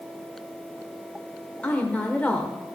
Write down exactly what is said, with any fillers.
I am not at all.